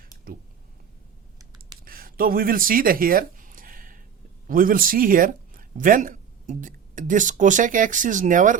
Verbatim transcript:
two. So we will see the here, we will see here when th this cosec x is never